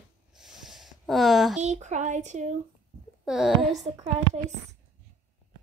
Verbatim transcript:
Uh, he cry too. Uh, There's the cry face.